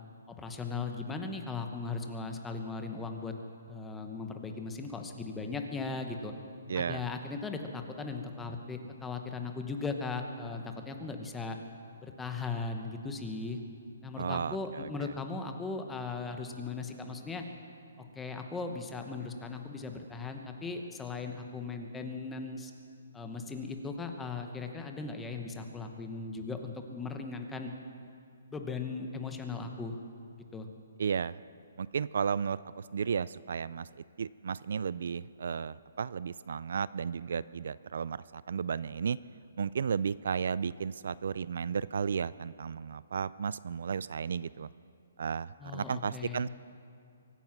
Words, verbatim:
operasional gimana nih kalau aku harus ngela sekali ngeluarin uang buat, eee, memperbaiki mesin kok segini banyaknya gitu. Iya. Ada akhirnya tuh ada ketakutan dan kekhawati kekhawatiran aku juga Kak, eee, takutnya aku nggak bisa bertahan gitu sih. Nah menurut Oh, aku oke menurut oke. kamu aku, eee, harus gimana sih Kak? Maksudnya, oke aku bisa meneruskan, aku bisa bertahan, tapi selain aku maintenance, eee, mesin itu Kak, eee, kira-kira ada nggak ya yang bisa aku lakuin juga untuk meringankan beban emosional aku, gitu. Iya, mungkin kalau menurut aku sendiri ya supaya Mas iti Mas ini lebih, eee, apa, lebih semangat dan juga tidak terlalu merasakan bebannya ini, mungkin lebih kayak bikin suatu reminder kali ya tentang mengapa Mas memulai usaha ini gitu. Eee, karena kan Oh, pasti kan oke.